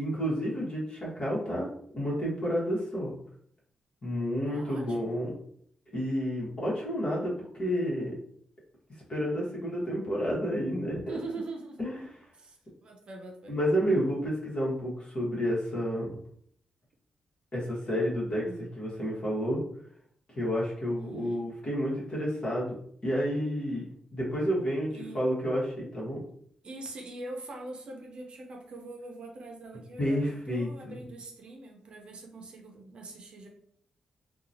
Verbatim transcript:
Inclusive, o Dia de Chacal tá uma temporada só. Ah, Muito ótimo. bom. E ótimo nada, porque esperando a segunda temporada aí, né? Boto fé, boto fé. Mas, amigo, eu vou pesquisar um pouco sobre essa, essa série do Dexter que você me falou, que eu acho que eu, Uhum. eu fiquei muito interessado. E aí, depois eu venho e te E falo o que eu achei, tá bom? isso, e eu falo sobre o Dia de Chacal, porque eu vou, eu vou atrás dela aqui. Eu já nem tô Perfeito. abrindo o stream pra ver se eu consigo assistir